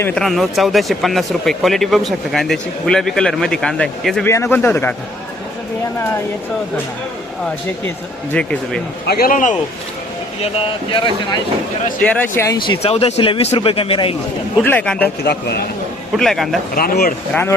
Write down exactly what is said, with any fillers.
मित्रांनो चौदाशे पन्नास रुपये. क्वालिटी बघू शकता कांद्याची, गुलाबी कलर मध्ये कांदा आहे. याचं बियाणं कोणतं होतं काका? बियाणं याचं होतं ना जे केचं जे केचं बियाणं गेला ना हो. तेराशे ऐंशी चौदाशेला वीस रुपये कमी राहील. कुठला आहे कांदा? कुठला आहे कांदा? रानवड. रानवड